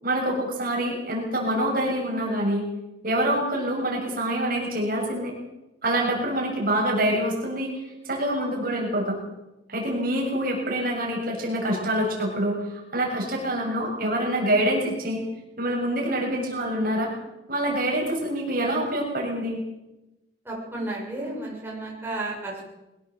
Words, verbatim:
మనకు ఒక్కొక్కసారి ఎంత మనోధైర్యం ఉన్నా గానీ, ఎవరో ఒకళ్ళు మనకి సాయం అనేది చేయాల్సిందే. అలాంటప్పుడు మనకి బాగా ధైర్యం వస్తుంది. చక్కగా ముందుకు గూడా ఎళ్ళిపోతాం. అయితే మీకు ఎప్పుడైనా గానీ ఇట్లా చిన్న కష్టాలొచ్చినప్పుడు, అలా కష్టకాలంలో ఎవరైనా గైడెన్స్ ఇచ్చి మిమ్మల్ని ముందుకు నడిపించిన వాళ్ళున్నారా? వాళ్ళ గైడెన్స్ అసలు మీకు ఎలా ఉపయోగపడింది? తప్పకుండా అండి. మనిషి అన్నాక కష్ట